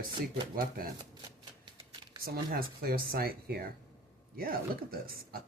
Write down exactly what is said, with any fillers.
A secret weapon. Someone has clear sight here. Yeah, look at this. Uh,